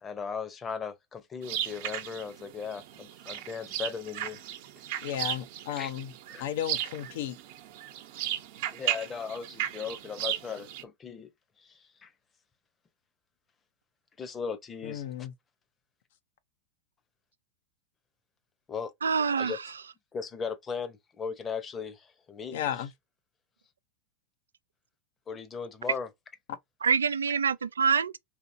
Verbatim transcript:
I know, I was trying to compete with you, remember? I was like, yeah, I, I dance better than you. Yeah, um, I don't compete. Yeah, I know, I was just joking. I'm not trying to compete. Just a little tease. Mm. Well, I guess, guess we got a plan where we can actually meet. Yeah. What are you doing tomorrow? Are you going to meet him at the pond?